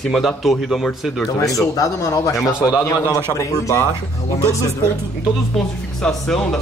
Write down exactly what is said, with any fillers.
Em cima da torre do amortecedor, então tá vendo? É soldado uma nova chapa. É uma soldada uma nova chapa por baixo. Em todos, os pontos, em todos os pontos de fixação da